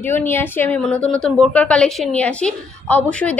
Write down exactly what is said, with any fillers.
video নিয়ে আসি, আমি নতুন নতুন বোরকার কালেকশন নিয়ে আসি, অবশ্যই